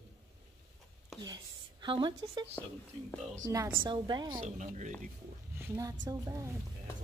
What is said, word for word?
Yes. How much is it? Seventeen thousand. Not so bad. Seven hundred eighty-four. Not so bad. Yeah.